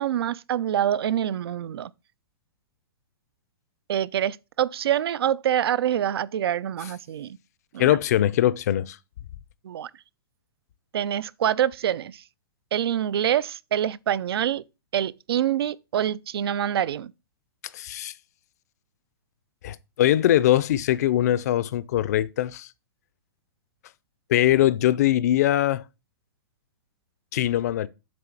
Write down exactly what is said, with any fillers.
Más hablado en el mundo. Eh, ¿querés opciones o te arriesgas a tirar nomás así? Quiero Una. opciones, quiero opciones. Bueno, tenés cuatro opciones. El inglés, el español, el hindi o el chino mandarín. Estoy entre dos y sé que una de esas dos son correctas, pero yo te diría chino mandarín.